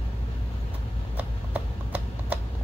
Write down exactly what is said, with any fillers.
(no speech)